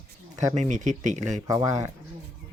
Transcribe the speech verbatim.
แทบไม่มีทิฏฐิเลยเพราะว่า